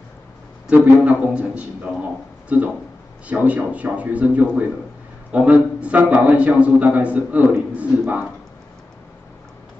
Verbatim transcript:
这不用到工程型的哦，这种小小小学生就会了。我们三百万像素大概是二零四八，